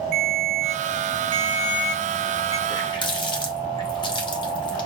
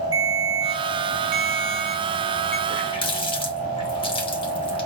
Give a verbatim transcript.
(no speech)